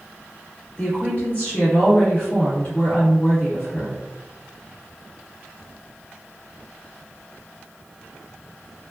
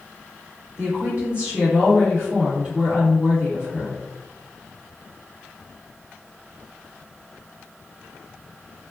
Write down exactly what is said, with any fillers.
The acquaintance she had already formed were unworthy of her.